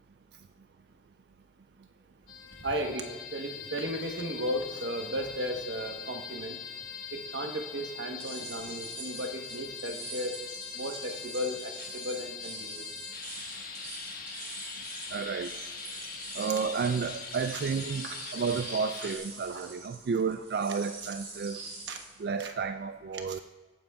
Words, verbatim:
I agree. Tele- telemedicine works uh, best as a complement. It can't replace hands-on examination, but it makes healthcare more flexible, accessible, and convenient. Uh, right. Uh, and I think about the cost savings as well. You know, fewer travel expenses, less time of work,